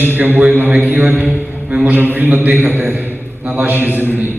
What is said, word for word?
Воїнам, які ми можемо вільно дихати на нашій землі.